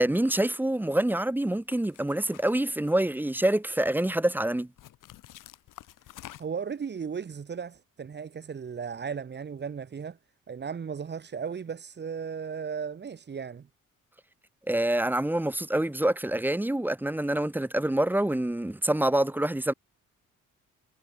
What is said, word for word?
مين شايفه مغني عربي ممكن يبقى مناسب قوي في ان هو يغ- يشارك في اغاني حدث عالمي؟ هو اوريدي ويجز طلع في نهائي كاس العالم يعني وغنى فيها. اي نعم ما ظهرش قوي بس آه، ماشي يعني. آه، انا عموما مبسوط قوي بذوقك في الاغاني، واتمنى ان انا وانت نتقابل مره ونسمع بعض، كل واحد يسمع